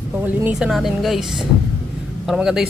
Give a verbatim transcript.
So, linisan natin guys para maganda yung